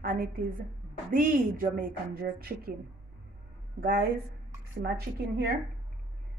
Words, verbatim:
and it is the Jamaican jerk chicken. Guys, see my chicken here.